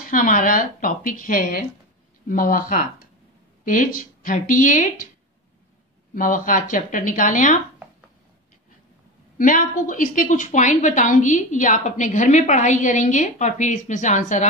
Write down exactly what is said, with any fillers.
हमारा टॉपिक है मवाक़ात, पेज अड़तीस। मवाक़ात चैप्टर निकालें आप। मैं आपको इसके कुछ पॉइंट बताऊंगी, ये आप अपने घर में पढ़ाई करेंगे और फिर इसमें से आंसर